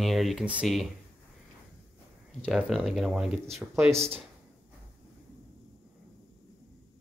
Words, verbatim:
Here you can see you're definitely going to want to get this replaced.